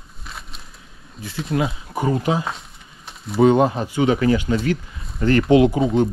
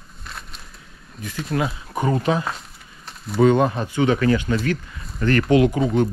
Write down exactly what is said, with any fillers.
Действительно круто было. Отсюда, конечно, вид. Смотрите, полукруглый